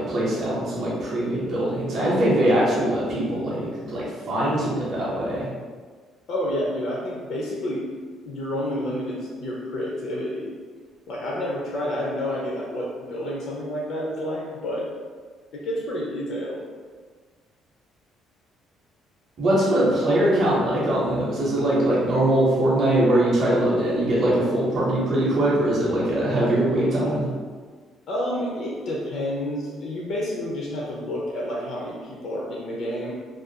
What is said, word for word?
placed out in some, like, premium buildings. I think they actually let people, like like, fines it that way. Oh, yeah, dude, I think basically your only limit is your creativity. Like, I've never tried, I have no idea, like, what building something like that is like, but it gets pretty detailed. What's the player count like on those? Is it like like normal Fortnite where you try to load in, you get like a full party pretty quick, or is it like a heavier wait time? Um, it depends. You basically just have to look at, like, how many people are in the game.